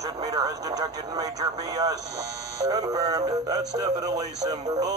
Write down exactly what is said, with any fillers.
Meter has detected major B S. Confirmed. That's definitely some bull.